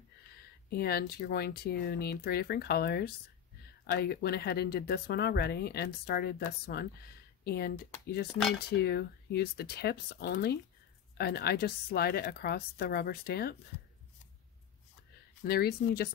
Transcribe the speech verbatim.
And you're going to need three different colors. I went ahead and did this one already and started this one. And you just need to use the tips only. And I just slide it across the rubber stamp. And the reason you just